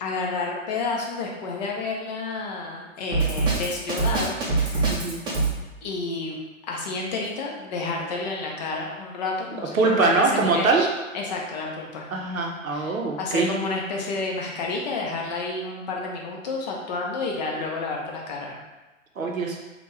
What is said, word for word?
agarrar pedazos después de haberla eh, deshidratada Ujú. y así enterita, dejártela en la cara un rato, como La si pulpa, fuera ¿no? Como masaje. tal. Exacto, la pulpa. Ajá. Oh, ok. Hacer como una especie de mascarilla, dejarla ahí un par de minutos actuando y ya luego lavarte la cara. Oyes.